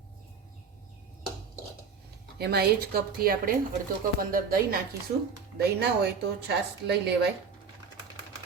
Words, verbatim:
એમાં એ જ કપથી આપણે અડધો કપ અંદર દહીં નાખીશું. દહીં ના હોય તો છાશ લઈ લેવાય.